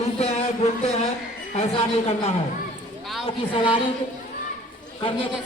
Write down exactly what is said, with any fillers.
बोलते हैं बोलते हैं, ऐसा नहीं करना है। गाँव की सवारी करने के